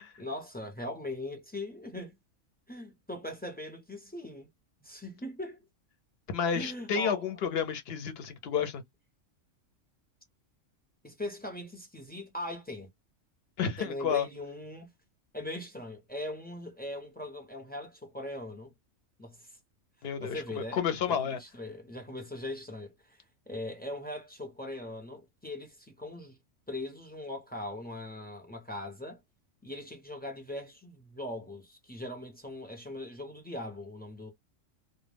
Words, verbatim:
Nossa, realmente tô percebendo que sim. Mas tem algum Ó, programa esquisito assim que tu gosta? especificamente esquisito. Ai, tem. Tem, lembrei Qual? de um. É meio estranho. É um, é um programa, é um reality show coreano. Nossa, Meu Deus, você vê, come- né? começou mal, Coisa é. estranha. Já começou já estranho. É, é um reality show coreano que eles ficam presos num local, numa, numa casa, e eles têm que jogar diversos jogos, que geralmente são. É chama Jogo do Diabo o nome do,